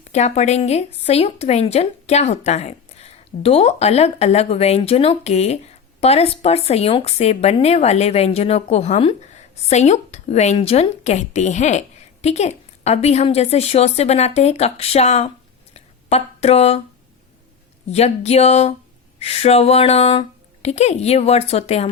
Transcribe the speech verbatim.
क्या पढ़ेंगे? संयुक्त व्यंजन क्या होता है? दो अलग अलग व्यंजनों के परस्पर संयोग से बनने वाले व्यंजनों को हम संयुक्त व्यंजन कहते हैं। ठीक है, अभी हम जैसे श से बनाते हैं कक्षा, पत्र, यज्ञ, श्रवण, ठीक है, ये वर्ड्स होते हैं